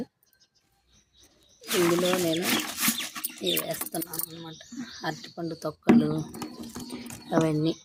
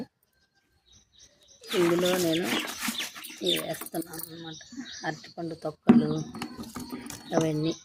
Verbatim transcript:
ఇందులో నేను ఇవి వేస్తున్నాను అన్నమాట, అరటిపండు తొక్కలు అవన్నీ.